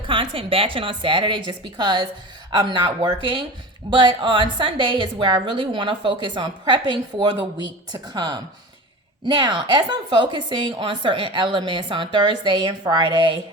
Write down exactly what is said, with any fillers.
content batching on Saturday just because I'm not working. But on Sunday is where I really want to focus on prepping for the week to come. Now, as I'm focusing on certain elements on Thursday and Friday,